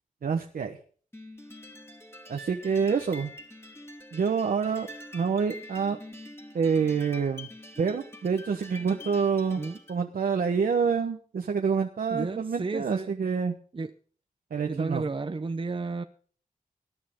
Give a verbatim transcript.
¿Ya que hay? Así que eso, pues. Yo ahora me voy a eh, ver, de hecho sí que encuentro cómo está la guía esa que te comentaba Ya, actualmente, sí, así sí. que Yo, ahí le yo echo un tengo que ojo. probar algún día